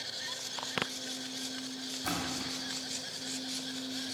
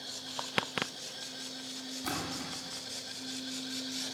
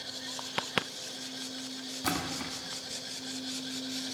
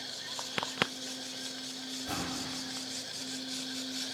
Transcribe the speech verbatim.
(no speech)